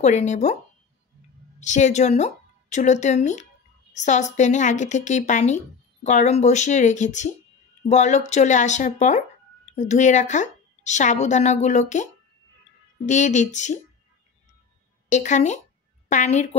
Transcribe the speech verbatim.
করে নেব। সেজন্য চুলোতে আমি সসপ্যানে আগে থেকেই পানি গরম বসিয়ে রেখেছি। বলক চলে আসার পর ধুয়ে রাখা সাবুদানাগুলোকে দিয়ে দিচ্ছি। এখানে পানির